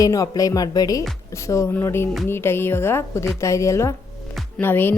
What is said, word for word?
ಏನು ಅಪ್ಲೈ ಮಾಡಬೇಡಿ. ಸೊ ನೋಡಿ ನೀಟಾಗಿ ಇವಾಗ ಕುದೀತಾ ಇದೆಯಲ್ವ, ನಾವೇನು